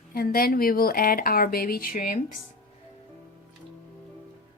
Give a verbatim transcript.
And then we will add our baby shrimps.